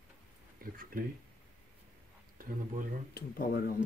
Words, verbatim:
electrically. Turn the boiler on. To power on.